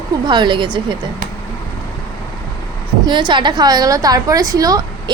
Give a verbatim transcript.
খুব ভালো লেগেছে খেতে। চাটা খাওয়া গেল। তারপরে ছিল